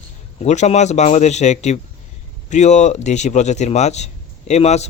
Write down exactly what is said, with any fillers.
গুলশা মাছ বাংলাদেশে একটি প্রিয় দেশি প্রজাতির মাছ। এই মাছ